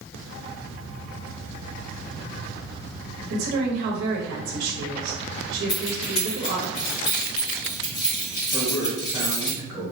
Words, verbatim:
Considering how very handsome she is, she appears to be little odd. Her words sound mythical.